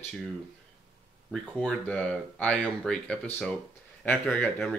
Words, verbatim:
to record the I Am Break episode. After I got done